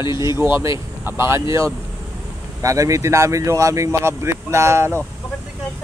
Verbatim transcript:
Maliligo kami. Abangan nyo yun. Gagamitin namin yung aming mga brief na ano.